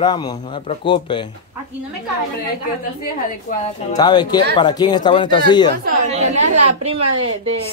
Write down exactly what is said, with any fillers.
Vamos, no me preocupe. Aquí no me cabe. No, es que esta silla es adecuada. ¿Sabe qué? ¿Para quién está buena esta silla? Es la prima de... de...